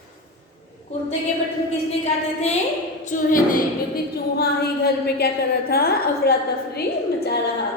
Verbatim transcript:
कुत्ते के बटन किसने काटे थे? चूहे ने, क्योंकि चूहा ही घर में क्या कर रहा था? अफरा तफरी मचा रहा